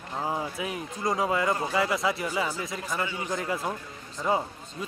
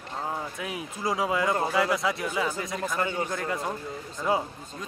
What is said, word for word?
चाहिँ चुलो नभएर भोकाएका साथीहरूलाई हामीले यसरी खाना दिने गरेका छौँ र यो